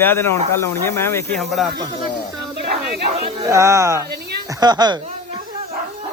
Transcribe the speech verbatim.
ਵਿਆਹ ਦੇ ਰੌਣਕਾਂ ਲਾਉਣੀਆਂ ਮੈਂ ਵੇਖੀ ਹੰਬੜਾ ਆਪਾਂ। ਹਾਂ